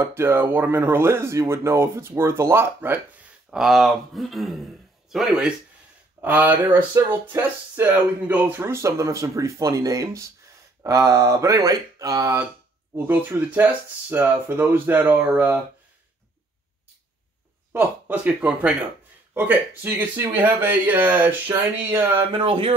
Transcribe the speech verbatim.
what uh, water mineral is, you would know if it's worth a lot, right? Um, so anyways, uh, there are several tests uh, we can go through. Some of them have some pretty funny names. Uh, but anyway, uh, we'll go through the tests. Uh, for those that are, uh, well, let's get going, crank it up. Okay, so you can see we have a uh, shiny uh, mineral here.